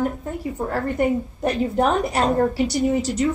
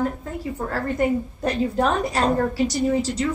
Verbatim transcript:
Thank you for everything that you've done and you're continuing to do